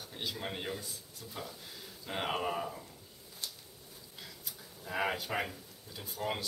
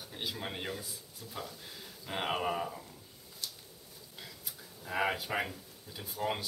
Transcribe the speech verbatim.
Ich und meine Jungs, super. Ne, aber, ähm, ja, ich meine, mit den Frauen ist